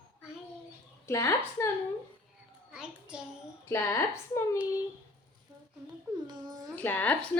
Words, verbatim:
Claps, Nanu. Okay. Claps, Mommy. Claps, Nanu.